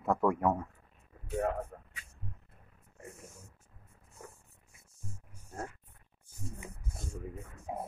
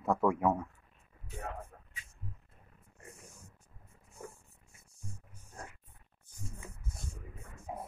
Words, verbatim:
Satu yung